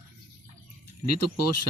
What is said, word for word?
Dito po sa